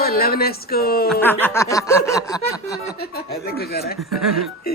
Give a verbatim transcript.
Love Nesco ऐसे क्यों कर रहा है?